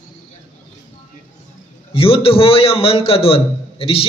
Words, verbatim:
युद्ध हो या मन का द्वंद, ऋषि